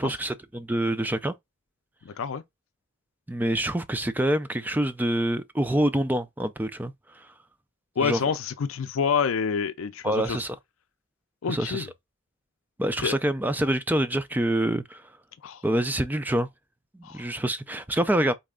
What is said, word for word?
pense que ça dépend de, de chacun. D'accord, ouais. Mais je trouve que c'est quand même quelque chose de redondant, un peu, tu vois. Ouais, c'est vraiment, Genre, ça s'écoute une fois et, et tu passes à voilà, autre c'est chose. ça. C'est ça, Ok. c'est ça. Bah, je trouve ça quand même assez réducteur de dire que, bah, vas-y, c'est nul, tu vois. Juste parce que, parce qu'en fait, regarde.